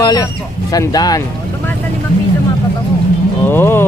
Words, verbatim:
Sandaan. Tumaas na limang piso mga pabango. Oo.